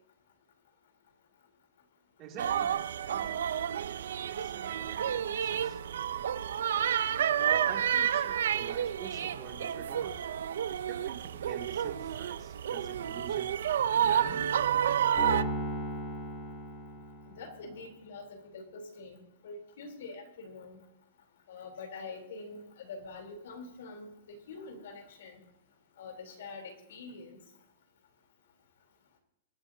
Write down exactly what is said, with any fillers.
Exactly. That's a deep philosophical question for a Tuesday afternoon. Uh, but I think the value comes from the human connection, uh, the shared experience.